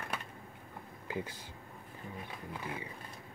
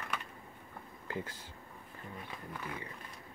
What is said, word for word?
pigs, and deer.